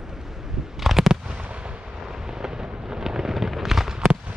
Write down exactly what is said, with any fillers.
(no speech)